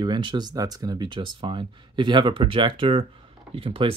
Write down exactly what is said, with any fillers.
inches, that's going to be just fine. If you have a projector, you can place